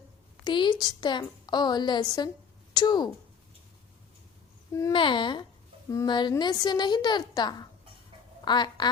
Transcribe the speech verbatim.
teach them a lesson too. मैं मरने से नहीं डरता. I